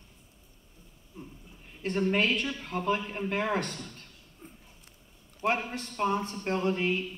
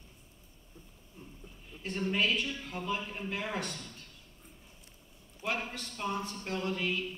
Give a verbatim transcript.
is a major public embarrassment. What responsibility